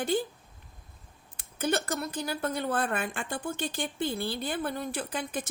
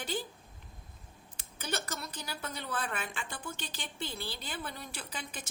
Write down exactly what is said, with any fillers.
Jadi kemungkinan pengeluaran ataupun K K P ni dia menunjukkan kecepatan